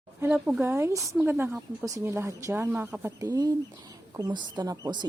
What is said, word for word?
Hello po guys, magandang hapon po sa inyo lahat dyan mga kapatid. Kumusta na po si